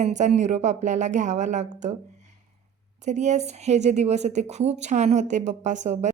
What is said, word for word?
त्यांचा निरोप आपल्याला घ्यावा लागतो. तर येस, हे जे दिवस होते खूप छान होते बाप्पासोबत.